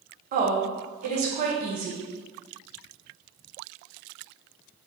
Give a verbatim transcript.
Oh, it is quite easy.